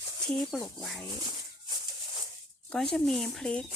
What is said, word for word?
ที่ปลูกไว้ก็จะมีพริก